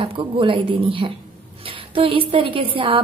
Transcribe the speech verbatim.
आपको गोलाई देनी है। तो इस तरीके से आप